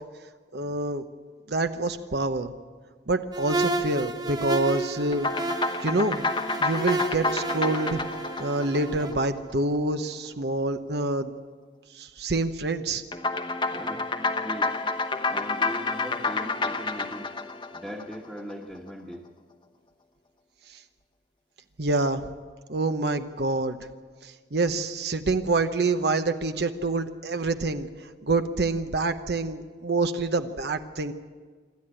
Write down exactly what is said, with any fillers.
uh, that was power, but also fear because uh, you know you will get scolded uh, later by those small uh, same friends. Yes, and do you remember parent teacher meetings? That day felt like judgment day. Yeah, oh my god. Yes, sitting quietly while the teacher told everything, good thing, bad thing, mostly the bad thing.